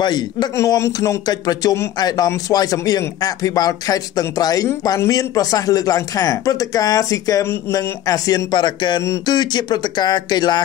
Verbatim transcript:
ដឹกนอมขนมกิจประชุมไอดอมสวายสำเอียงอภิบาลไข่ตึงไตรบานเมียนประสาทเลือกลางท่าปฏิกาซีเกมหนึ่งอาเซียนปาราเกนคือเจียปฏิกาเกลา